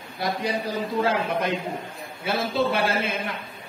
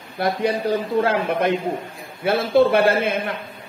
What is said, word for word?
Latihan kelenturan Bapak Ibu. Ya lentur badannya enak.